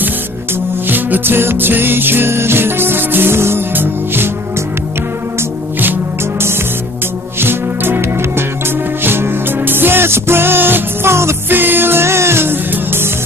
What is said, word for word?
The temptation is still. Desperate for the feeling.